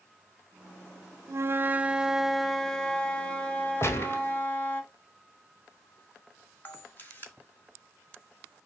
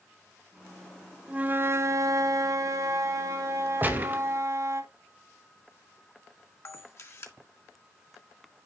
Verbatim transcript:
(no speech)